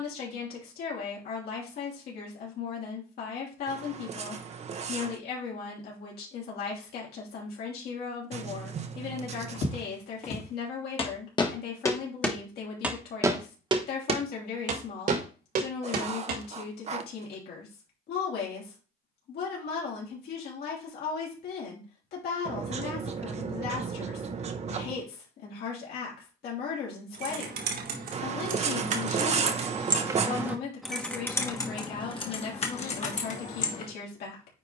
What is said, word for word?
On this gigantic stairway are life-size figures of more than five thousand people, nearly everyone of which is a life sketch of some French hero of the war. Even in the darkest days, their faith never wavered, and they firmly believed they would be victorious. Their farms are very small, generally ranging from two to fifteen acres. Always. What a muddle and confusion life has always been. The battles and massacres and disasters, the hates and harsh acts, the murders and sweating, the lynchings and shootings. One moment the perspiration would break out, and the next moment it was hard to keep the tears back.